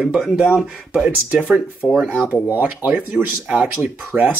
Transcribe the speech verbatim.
button down, but it's different for an Apple Watch. All you have to do is just actually press